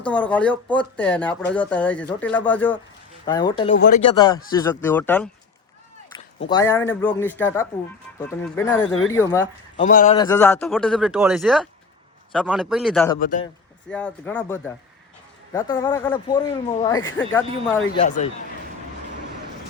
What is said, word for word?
તમારો કાળિયો પોતે અને આપણે જોતા જાય છે ચોટીલા બાજુ ત્યાં હોટેલ ઉભા રહી ગયા હતા શ્રી શક્તિ હોટલ. હું કાંઈ આવીને બ્લોગની સ્ટાર્ટ આપું તો તમે બેના રહેજો વિડીયોમાં. અમારા સજા તો મોટી જબરી ટોળી છે ચા પાણી પી લીધા છે બધા ઘણા બધા જાતા તમારા કાલે ફોર વ્હીલમાં ગાડીઓમાં આવી ગયા છે.